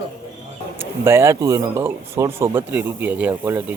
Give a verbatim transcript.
ભાઈ આ તું એનો ભાવ સોળસો બત્રીસ રૂપિયા છે આ ક્વોલિટી